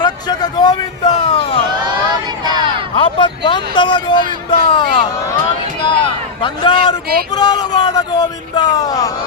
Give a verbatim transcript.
రక్షక గోవింద ఆపద్ బాంధవ గోవింద బంగారు గోపురాల వాడ గోవింద.